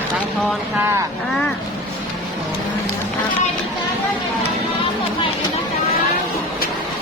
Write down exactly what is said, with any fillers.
ตังทอนค่ะอ่า